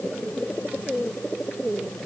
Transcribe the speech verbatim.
(no speech)